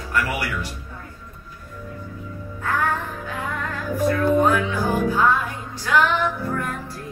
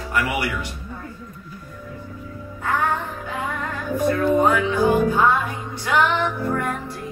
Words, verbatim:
I'm all ears. After one whole pint of brandy.